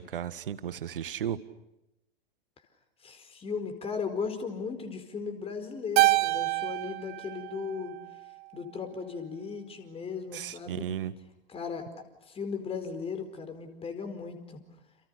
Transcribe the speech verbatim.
indicar assim que você assistiu? Filme, cara, eu gosto muito de filme brasileiro, cara. Eu sou ali daquele do, do Tropa de Elite mesmo, sabe? Sim. Cara, filme brasileiro, cara, me pega muito.